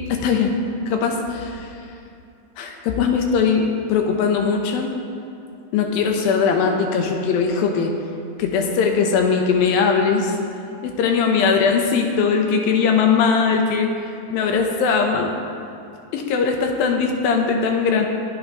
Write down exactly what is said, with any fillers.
Está bien, capaz, capaz me estoy preocupando mucho. No quiero ser dramática, yo quiero, hijo, que, que te acerques a mí, que me hables. Extraño a mi Adriancito, el que quería mamá, el que me abrazaba. Es que ahora estás tan distante, tan grande.